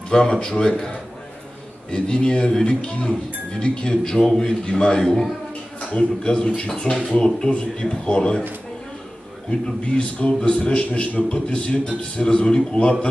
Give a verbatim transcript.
двама човека. Единият велики, великият Джоуи Ди Майо, който казва, че Цонко е от този тип хора, които би искал да срещнеш на пътя си, ако ти се развали колата,